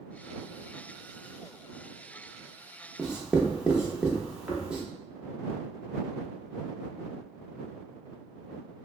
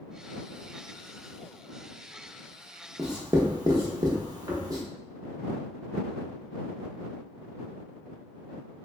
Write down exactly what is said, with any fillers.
(no speech)